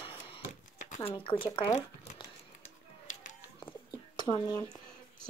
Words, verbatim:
Mamy kuciakę. I tu mamy